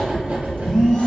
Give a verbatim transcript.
(no speech)